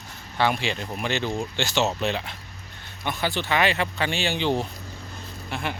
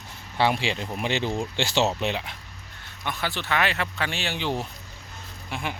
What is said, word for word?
ทางเพจเลยผมไม่ได้ดูได้สอบเลยล่ะเอาคันสุดท้ายครับคันนี้ยังอยู่นะฮะ